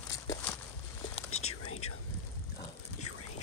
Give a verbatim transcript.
Did you range them? Oh, did you range?